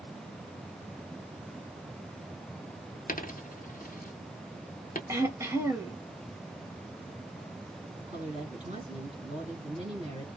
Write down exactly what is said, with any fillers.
Other efforts must lead to what if and many merit